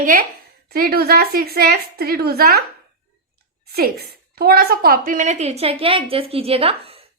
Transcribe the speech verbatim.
Three to जा six x, three to जा six. थोड़ा सा कॉपी मैंने तिरछा किया, एडजस्ट कीजिएगा।